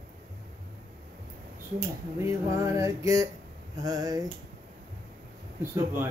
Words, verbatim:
We wanna get high. Sublime.